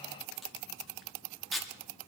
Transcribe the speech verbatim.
(no speech)